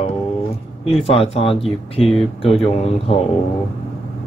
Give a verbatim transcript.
呢塊散葉貼嘅用途